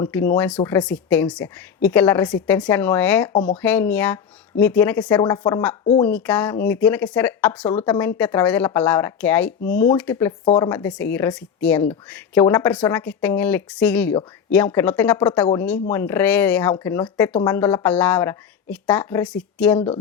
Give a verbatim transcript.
continúen sus resistencias y que la resistencia no es homogénea, ni tiene que ser una forma única, ni tiene que ser absolutamente a través de la palabra, que hay múltiples formas de seguir resistiendo, que una persona que esté en el exilio y aunque no tenga protagonismo en redes, aunque no esté tomando la palabra, está resistiendo